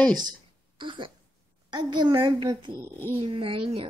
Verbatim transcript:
face. Okay, I'll get my book in my nose.